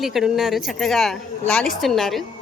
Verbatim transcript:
ఇక్కడ ఉన్నారు, చక్కగా లాలిస్తున్నారు.